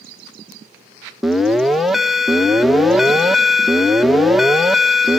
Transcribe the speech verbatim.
(no speech)